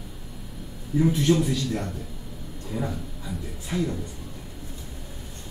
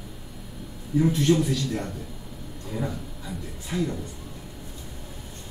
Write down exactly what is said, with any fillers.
이러면 두 시하고 셋이 돼야 안 돼. 대랑 안 돼. 사이라고 했어.